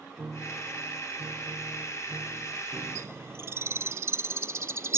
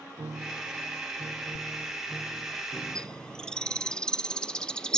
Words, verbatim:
(no speech)